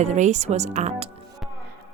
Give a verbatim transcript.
The race was at